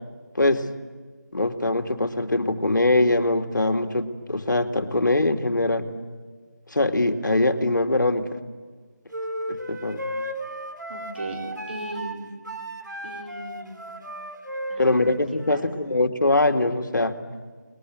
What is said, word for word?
pues me gustaba mucho pasar tiempo con ella, me gustaba mucho, o sea, estar con ella en general. O sea, y a ella, y no es Verónica, es Estefan. Ok, y, y Pero mira que eso fue hace como ocho años, o sea.